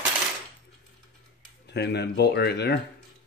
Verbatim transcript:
Tighten that bolt right there.